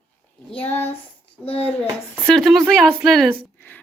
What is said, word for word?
Yaslarız. Sırtımızı yaslarız.